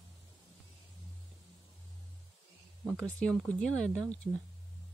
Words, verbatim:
Макросъемку делает, да, у тебя?